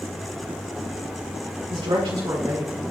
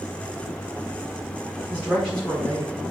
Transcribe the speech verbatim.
His directions were amazing.